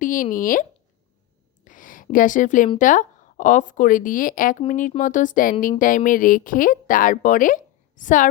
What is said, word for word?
ফুটিয়ে নিয়ে গ্যাসের ফ্লেমটা অফ করে দিয়ে এক মিনিট মতো স্ট্যান্ডিং টাইমে রেখে তারপরে সার্ভ